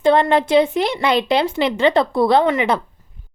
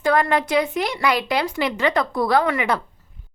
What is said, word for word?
Fifth one వచ్చేసి night times నిద్ర తక్కువగా ఉండడం.